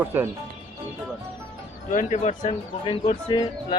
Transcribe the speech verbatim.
Twenty percent booking করছি।